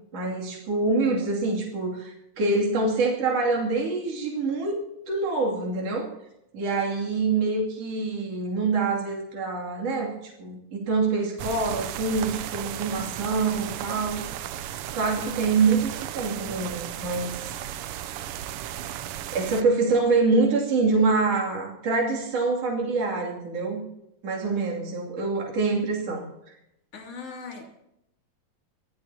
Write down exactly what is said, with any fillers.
mais, tipo, humildes, assim, tipo, que eles estão sempre trabalhando desde muito novo, entendeu? E aí meio que não dá às vezes pra, né, tipo, ir tanto pra escola, assim, tipo, uma formação e tal. Claro que tem muito esse ponto também, mas essa profissão vem muito assim de uma tradição familiar, entendeu? Mais ou menos, eu, eu tenho a impressão. Ah,